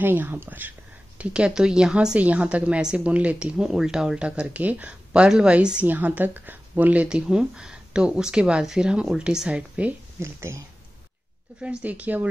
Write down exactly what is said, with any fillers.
है यहाँ पर, ठीक है। तो यहाँ से यहाँ तक मैं ऐसे बुन लेती हूँ, उल्टा उल्टा करके पर्ल वाइज यहाँ तक बुन लेती हूँ। तो उसके बाद फिर हम उल्टी साइड पे मिलते हैं। तो फ्रेंड्स देखिए अब